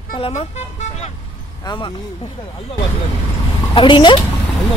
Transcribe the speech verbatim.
போலாமா? ஆமா. அப்படின்னா